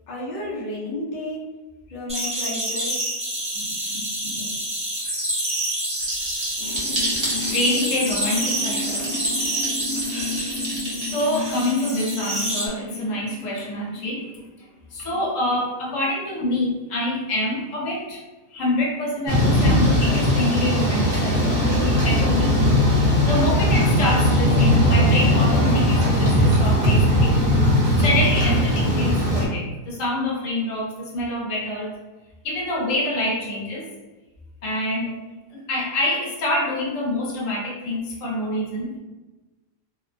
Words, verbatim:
Are you a rainy day romantizer? Rainy day romantic festival. So, coming to this answer, it's a nice question actually. So, uh, according to me, I am a bit one hundred percent I would say I'm the biggest rainy day romanticizer. I told you. The moment it starts drizzling, my brain automatically switches to soft phase three. Suddenly, everything feels poetic. The sound of raindrops, the smell of wet earth, even the way the light changes. And I, I start doing the most dramatic things for no reason.